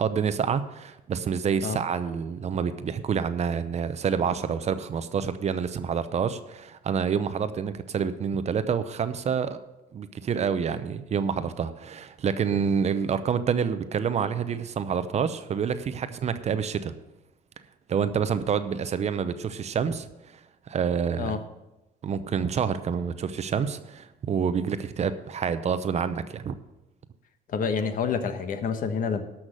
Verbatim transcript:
اه الدنيا ساقعه، بس مش زي اه. الساعه اللي هم بيك- بيحكوا لي عنها ان سالب عشرة او سالب خمستاشر، دي انا لسه ما حضرتهاش. انا يوم ما حضرت ان كانت سالب اتنين و3 و5 بالكتير قوي يعني يوم ما حضرتها. لكن الارقام التانية اللي بيتكلموا عليها دي لسه ما حضرتهاش. فبيقول لك في حاجه اسمها اكتئاب الشتاء، لو انت مثلا بتقعد بالاسابيع ما بتشوفش الشمس، آه، اه. ممكن شهر كمان ما بتشوفش الشمس، وبيجي لك اكتئاب حاد غصب عنك يعني. طب يعني هقول لك على حاجه، احنا مثلا هنا